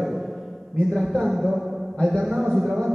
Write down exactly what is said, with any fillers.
Mientras tanto, alternaba su trabajo